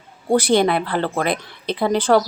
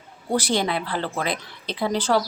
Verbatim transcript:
কষিয়ে নেয় ভালো করে। এখানে সব